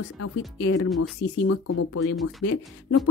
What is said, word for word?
Los outfits hermosísimos, como podemos ver. Los